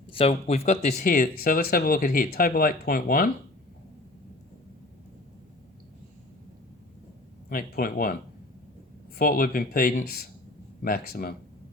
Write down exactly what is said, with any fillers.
So we've got this here. So let's have a look at here. Table eight point one. eight point one. For loop impedance maximum.